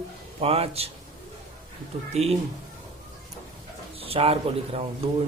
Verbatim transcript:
पाँच इंटू तीन चार को लिख रहा हूँ, दो